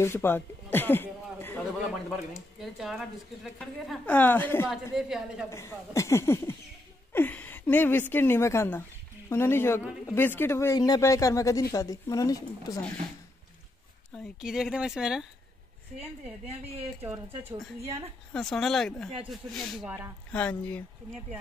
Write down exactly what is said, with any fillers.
ਚ ਪਾ ਕੇ ਸਾਡੇ ਪਤਾ ਪਾਣੀ ਭਰ ਕੇ ਨਹੀਂ ਜਿਹੜੇ ਚਾਹ ਨਾਲ ਬਿਸਕਿਟ ਰੱਖਣਗੇ ਨਾ ਇਹਦੇ ਬਚਦੇ ਫਿਆਲੇ ਛੱਪ ਪਾ ਦੋ नहीं बिस्किट नहीं मैं खाना मैंने नहीं शौक बिस्किट इन्ने पैक कर मैं कभी नहीं खाती मैंने नहीं पसंद हाँ की देखते हैं वैसे मेरा सेम देखते हैं भी ये चौरस छोटू ही है ना हाँ सोहना लगता है छोटी छोटी दीवार हाँ जी